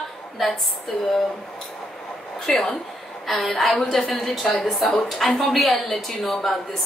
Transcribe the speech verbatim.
That's the crayon, and I will definitely try this out, and probably I'll let you know about this